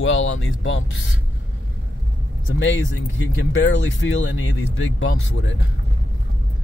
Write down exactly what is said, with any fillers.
well on these bumps. It's amazing. You can barely feel any of these big bumps with it.